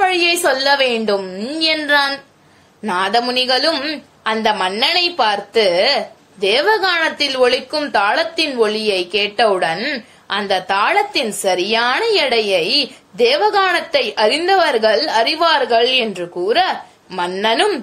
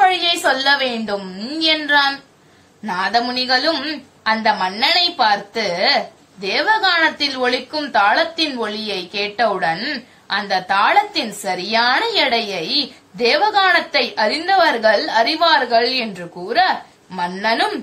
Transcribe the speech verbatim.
வழியை சொல்ல வேண்டும் என்றான். நாதமுனிகளும் அந்த மன்னனை பார்த்து தேவகானத்தில் ஒலிக்கும் தாளத்தின் ஒலியை கேட்டவுடன் அந்த தாளத்தின் சரியான எடையை தேவகானத்தை அறிந்தவர்கள் அறிவார்கள் என்று கூற, மன்னனும்